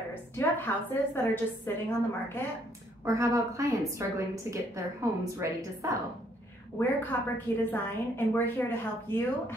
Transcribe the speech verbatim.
Do you have houses that are just sitting on the market? Or how about clients struggling to get their homes ready to sell? We're Copper Key Design, and we're here to help you